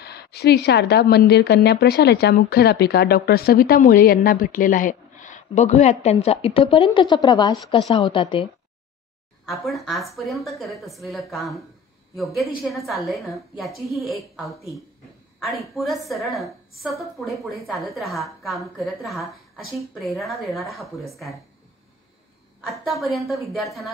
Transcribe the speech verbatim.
श्री शारदा मंदिर कन्या प्रशालेच्या मुख्याध्यापिका डॉक्टर सविता मुळे यांना भेटलेला आहे. बघूयात त्यांचा इथपर्यंतचा प्रवास कसा होता ते. आपण आजपर्यंत करत असलेलं काम योग्य दिशेनं चाललंय ना याची ही एक पावती आणि पुरस्सरण सतत पुढे पुढे चालत राहा, काम करत राहा अशी प्रेरणा देणारा हा पुरस्कार. आतापर्यंत विद्यार्थ्यांना